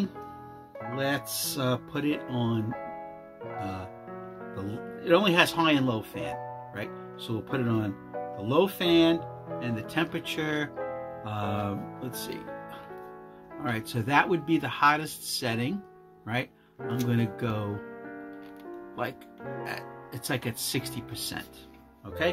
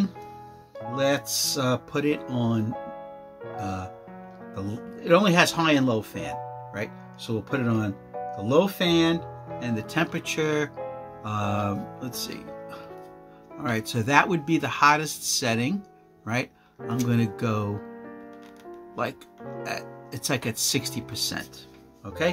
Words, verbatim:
let's uh, put it on, uh, the, it only has high and low fan, right? So we'll put it on the low fan and the temperature, uh, let's see. All right, so that would be the hottest setting, right? I'm gonna go like, at, it's like at sixty percent, okay?